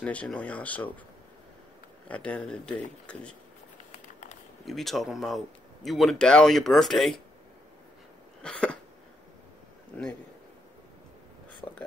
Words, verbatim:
snitching on yourself at the end of the day, because you be talking about you want to die on your birthday. Nigga.